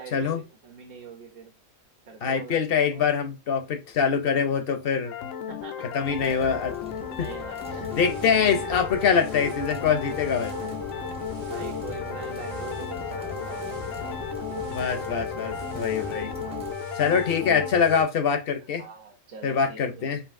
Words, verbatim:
चलो अभी नहीं होगी फिर आईपीएल का एक बार हम टॉपिक चालू करें वो तो फिर खत्म ही नहीं हुआ। देखते हैं आपको क्या लगता है इस सीजन कौन जीतेगा वैसे? बस बस बस वही वही। चलो ठीक है, अच्छा लगा आपसे बात करके, फिर बात करते हैं।